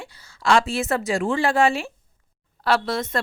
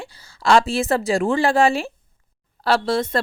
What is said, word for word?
आप ये सब ज़रूर लगा लें। अब सब